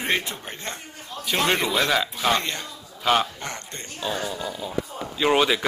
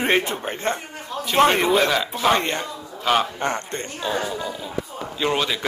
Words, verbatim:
水煮白菜，清水煮白菜，不放盐。它啊，对。哦哦哦哦，一会儿我得跟。